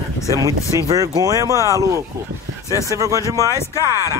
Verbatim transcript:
Você é muito sem vergonha, maluco. Você é sem vergonha demais, cara.